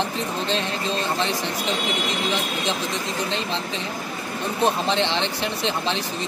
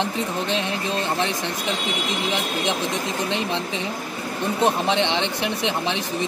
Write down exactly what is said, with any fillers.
आमंत्रित हो गए हैं जो हमारी संस्कृत के रीति रिवाज पूजा पद्धति को नहीं मानते हैं, उनको हमारे आरक्षण से हमारी सुविधा